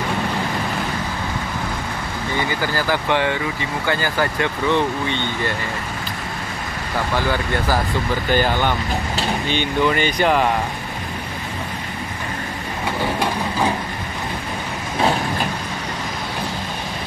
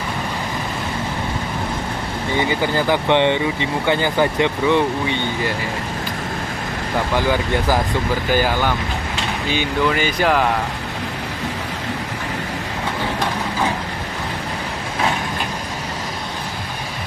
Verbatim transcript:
Ini ternyata baru di mukanya saja bro. Wih, betapa luar biasa sumber daya alam Indonesia.